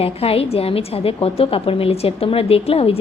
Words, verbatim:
দেখাই যে আমি ছাদে কত কাপড় মেলেছি। আর তোমরা দেখলা ওই যে